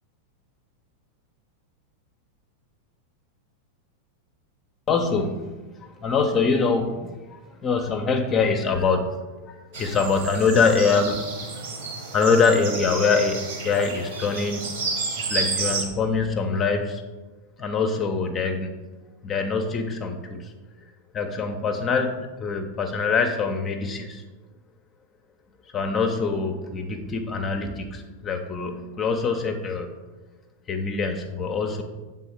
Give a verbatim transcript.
Also, and also, you know, you know, some healthcare is about is about another area, another area where A I is turning, is like transforming some lives, and also diag- diagnostic some tools, like some personal, uh, personalized some medicines. So and also predictive analytics, like could, could also save uh, a millions, but also